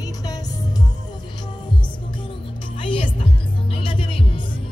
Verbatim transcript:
Ahí está, ahí la tenemos.